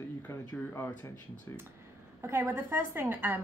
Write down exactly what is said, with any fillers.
that you kind of drew our attention to? Okay, well the first thing um,